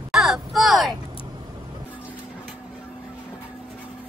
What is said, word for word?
A four.